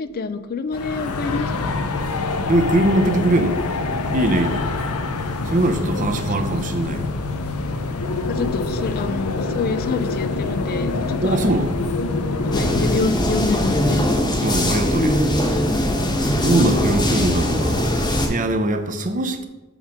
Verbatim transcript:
てあの車で送りました。え、車乗っけてくれるの？いいね。それならちょっと話変わるかもしれないよ。ちょっとそれあのそういうサービスやってるんで、ちょっとあ、そうなの？指輪を強めるんで。そうだ、いやでもやっぱ葬式